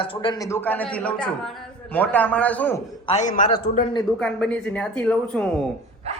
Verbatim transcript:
સ્ટુડન્ટની દુકાનેથી લઉં છું. મોટા માણસ હું આ મારા સ્ટુડન્ટની દુકાન બની છે ત્યાંથી લઉં છું.